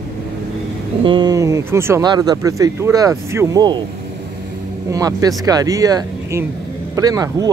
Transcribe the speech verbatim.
Um funcionário da prefeitura filmou uma pescaria em plena rua